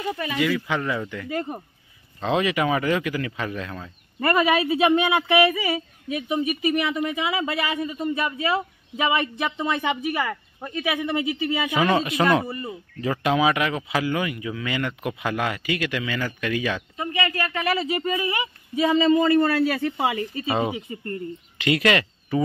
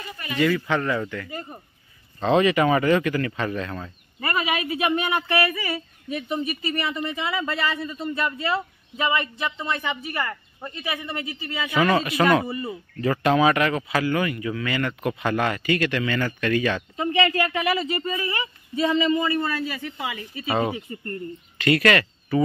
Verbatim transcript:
ये भी फल रहे होते हैं। देखो आओ ये टमाटर देखो कितनी फल रहे हमारे। देखो जाई जब मेहनत करे थे ये तुम जितनी भी तुम्हें चाहे बाजार से तो तुम जब जाओ जब जब तुम्हारी सब्जी का और इतने से तुम्हें जितनी भी सुनो सुनो जो टमाटर को फल लो जो मेहनत को फला है ठीक है तो मेहनत करी जाती। तुम क्या ट्रैक्टर ले लो जो पेड़ी है जो हमने मोड़ी मोड़न जैसी पाली इतनी सी पेड़ी ठीक है।